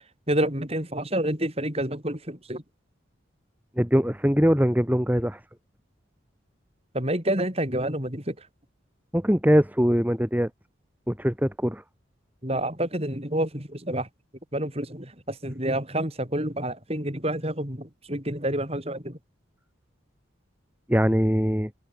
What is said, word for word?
نضرب ميتين في عشرة وندي الفريق كسبان كل الفلوس. نديهم ألفين جنيه ولا نجيب لهم جايزة أحسن؟ طب ما ايه الجايزه اللي انت هتجيبها لهم؟ ما دي الفكره. ممكن كاس وميداليات وتيشيرتات كورة. لا اعتقد ان هو في الفلوس تبع احسن بالنسبه لهم فلوس. اصل دي خمسه كله على ألفين جنيه، كل واحد هياخد خمسمية جنيه تقريبا، حاجه شبه كده. يعني